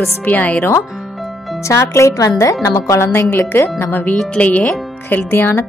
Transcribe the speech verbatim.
Crispy ஆயிரும். Chocolate வந்து நம்ம குழந்தைங்களுக்கு நம்ம வீட்டிலேயே ஹெல்த்தியான